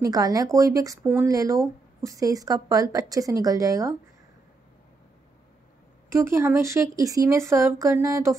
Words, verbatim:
निकालना है। कोई भी एक स्पून ले लो, उससे इसका पल्प अच्छे से निकल जाएगा। क्योंकि हमें शेक इसी में सर्व करना है तो